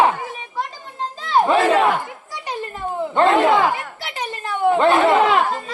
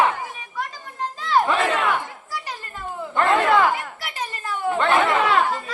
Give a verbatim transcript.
ಎಕ್ಕಟ್ಟಲ್ಲಿ ನಾವು ಎಕ್ಕಟ್ಟಲ್ಲಿ ನಾವು